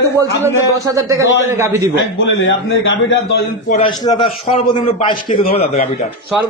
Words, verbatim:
দশ হাজার টাকা গাভি দিব বলে আপনি গাভিটা দশ দিন পরে আসলে দাদা সর্বনিম্ন বাইশ কেজি হবে দাদা গাভিটা।